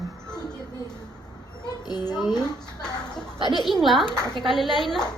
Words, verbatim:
A. Tak ada ink lah. Pakai colour lain lah.